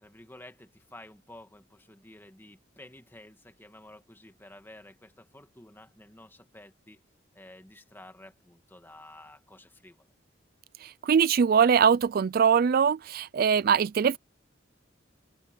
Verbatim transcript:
tra virgolette ti fai un po', come posso dire, di penitenza, chiamiamola così, per avere questa fortuna nel non saperti eh, distrarre appunto da cose frivole. Quindi ci vuole autocontrollo, ehm, ma il telefono